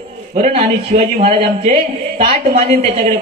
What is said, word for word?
बरं ना. आणि शिवाजी महाराज आमचे ताट मानेन त्याच्याकडे